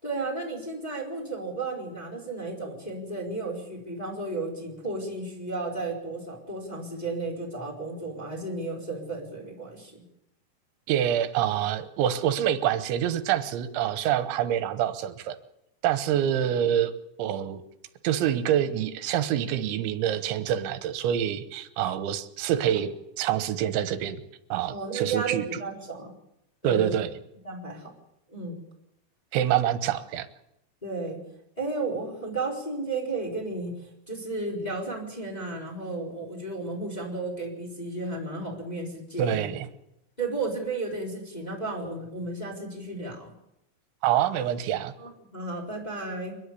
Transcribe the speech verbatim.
对啊，那你现在目前我不知道你拿的是哪一种签证，你有需，比方说有紧迫性需要在多少多长时间内就找到工作吗？还是你有身份所以没关系？也呃，我是我是没关系，就是暂时呃，虽然还没拿到身份，但是我就是一个移像是一个移民的签证来的，所以啊、呃，我是是可以长时间在这边啊、哦，就是居住。对对对，这样还好，嗯，可以慢慢找这样。对，哎，我很高兴今天可以跟你就是聊上天啊，然后我我觉得我们互相都给彼此一些还蛮好的面试建议。对，对，不过我这边有点事情，那不然我们我们下次继续聊。好啊，没问题啊。好好，拜拜。